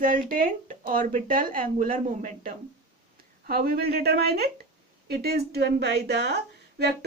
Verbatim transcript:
resultant orbital angular momentum. How we will determine it? It is done by the vector